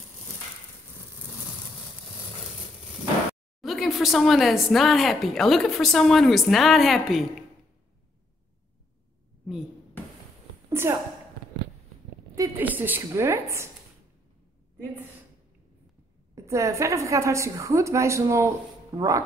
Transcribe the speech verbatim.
Looking for someone that's not happy. I'm looking for someone who's not happy. Me. Zo. Dit is dus gebeurd. Dit. Het uh, verven gaat hartstikke goed bij Zonol Rock.